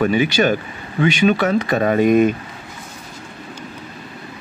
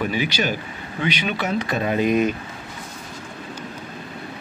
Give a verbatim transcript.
उपनिरीक्षक विष्णुकांत कराळे।